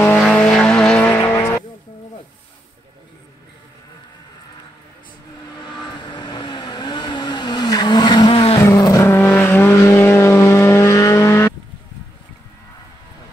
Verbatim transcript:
(no speech)